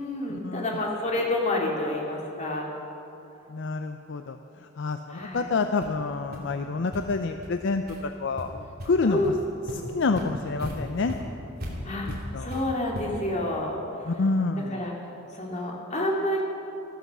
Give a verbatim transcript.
うん、ただ、ま、それ止まりと言いますか。なるほど。ああ、その方は多分、まあ、いろんな方にプレゼントとか贈るのがすうん。好きなのかもしれませんね。きっあ、と。そうなんですよ。うーだから、ん。その、あんまり